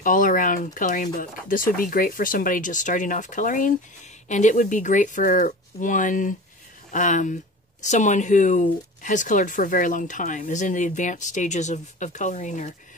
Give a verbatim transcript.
all-around coloring book. This would be great for somebody just starting off coloring, and it would be great for one um, someone who has colored for a very long time, is in the advanced stages of, of coloring, or